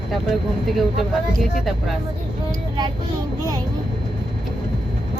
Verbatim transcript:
তারপরে ঘুম থেকে উঠে ভাত খেয়েছি, তারপর আসছি।